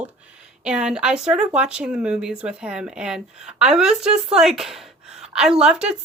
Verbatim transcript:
And I started watching the movies with him, and I was just like, I loved it